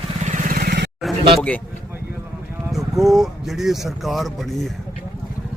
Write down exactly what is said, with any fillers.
ਦੇਖੋ ਜਿਹੜੀ ਸਰਕਾਰ ਬਣੀ ਹੈ